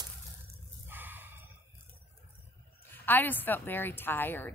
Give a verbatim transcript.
I just felt very tired.